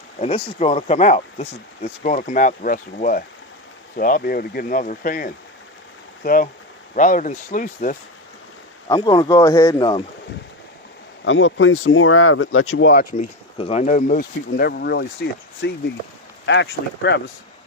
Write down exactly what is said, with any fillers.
And this is going to come out. This is it's going to come out the rest of the way. So I'll be able to get another fan. So rather than sluice this, I'm going to go ahead and um, I'm going to clean some more out of it. Let you watch me, because I know most people never really see it, see me actually crevice.